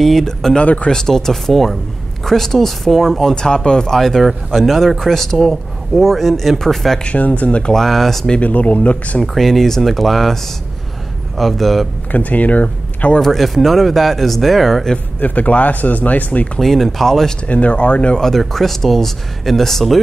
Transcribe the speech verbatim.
need another crystal to form. Crystals form on top of either another crystal or in imperfections in the glass, maybe little nooks and crannies in the glass of the container. However, if none of that is there, if, if the glass is nicely clean and polished and there are no other crystals in the solution,